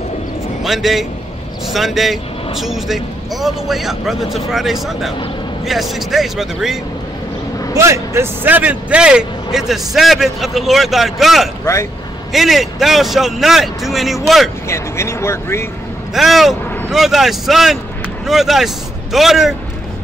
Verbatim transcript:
From Monday, Sunday, Tuesday, all the way up, brother, to Friday sundown. You had six days, brother Reed. But the seventh day is the Sabbath of the Lord thy God. Right. In it thou shalt not do any work. You can't do any work, Reed. Thou, nor thy son, nor thy daughter,